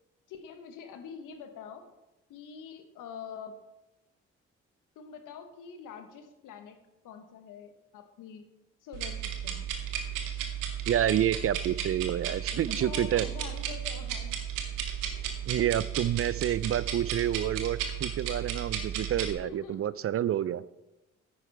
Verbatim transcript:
ठीक है, मुझे अभी ये बताओ कि अ, तुम बताओ कि लार्जेस्ट प्लैनेट कौन सा है अपनी सोलर सिस्टम में। यार ये क्या पूछ रही हो यार बताओ जुपिटर। भाई, आंसर क्या है? ये अब तुम में से एक बार पूछ रहे हो वर्ल्ड वॉर टू के बारे में, अब जुपिटर, यार ये तो बहुत सरल हो गया।